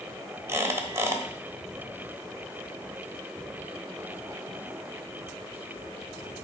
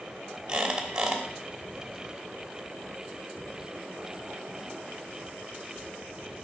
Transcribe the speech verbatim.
(no speech)